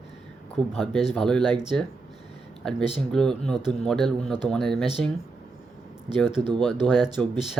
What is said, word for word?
খুব বেশ ভালোই লাগছে। আর মেশিনগুলো নতুন মডেল, উন্নত মানের মেশিন, যেহেতু দু হাজার চব্বিশ সাল